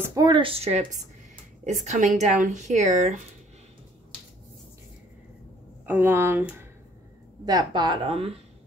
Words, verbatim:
border strips is coming down here along that bottom.